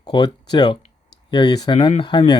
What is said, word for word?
고적, 여기서는 하면